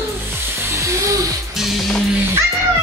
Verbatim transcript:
(no speech)